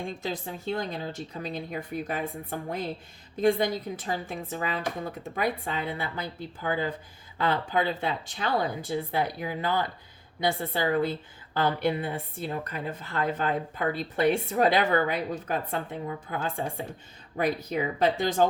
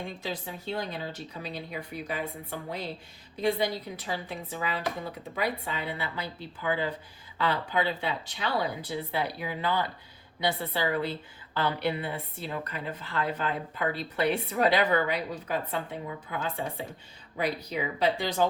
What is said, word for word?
I think there's some healing energy coming in here for you guys in some way, because then you can turn things around. You can look at the bright side, and that might be part of uh, part of that challenge, is that you're not necessarily um, in this, you know, kind of high vibe party place, whatever, right? We've got something we're processing right here, but there's a